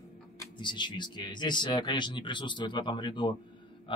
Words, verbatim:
тысяч виски. Здесь, конечно, не присутствует в этом ряду